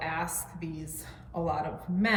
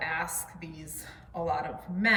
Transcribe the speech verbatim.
ask these a lot of men.